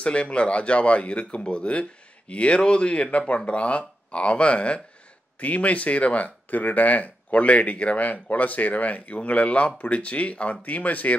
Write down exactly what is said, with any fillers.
எருசலேமில் ராஜாவாக இருக்கும்போது ஏரோது என்ன பண்ணுறான், அவன் தீமை செய்கிறவன், திருடன், கொள்ளையடிக்கிறவன், கொலை செய்கிறவன் இவங்களெல்லாம் பிடிச்சி அவன் தீமை செய்கிற